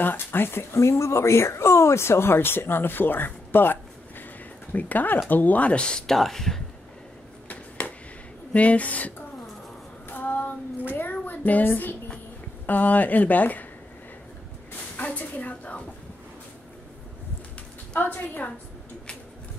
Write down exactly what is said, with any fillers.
Uh, I think, let me move over here. Oh, it's so hard sitting on the floor. But we got a lot of stuff. This. Um, where would the seat be? Uh, in the bag. I took it out though. Oh, it's right here.